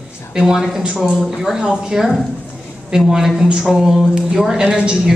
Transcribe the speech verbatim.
They want to control your health care. They want to control your energy